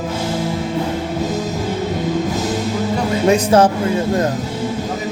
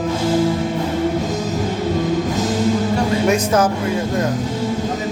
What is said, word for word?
May stopper yan.